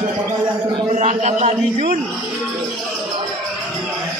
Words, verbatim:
Berangkat lagi Jun.